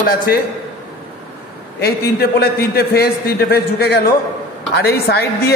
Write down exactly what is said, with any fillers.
আছে এই তিনটে পোলে তিনটে ফেজ তিনটে ফেজ ঢুকে গেল আর এই সাইড দিয়ে